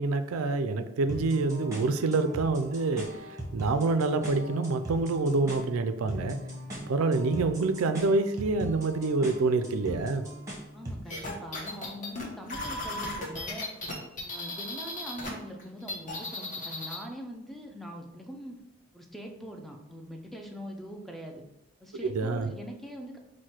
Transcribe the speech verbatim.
ஏன்னாக்கா, எனக்கு தெரிஞ்சு வந்து ஒரு சிலர் தான் வந்து நாமளும் நல்லா படிக்கணும், மத்தவங்களும் உதவணும் அப்படின்னு நெனைப்பாங்க. பரவால்ல, நீங்க உங்களுக்கு அந்த வயசுலயே அந்த மாதிரி ஒரு தோணியிருக்கு இல்லையா? ஆமா, கண்டிப்பா. அதுவும் அவங்க வந்து தமிழ் பள்ளி இருக்கிறதுனால, அ எல்லாமே ஆங்கிலத்துல இருக்கும்போது அவங்க ரொம்ப சிரமப்பட்டாங்க. நானே வந்து நான் இத்தனைக்கும் ஒரு ஸ்டேட் போர்டு தான். ஒரு மெட்ரிகுலேஷனோ இதுவும் கிடையாது. ஸ்டேட் புரியுதா? போர்டு எனக்கே வந்து க